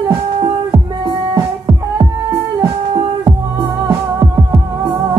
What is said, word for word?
(no speech)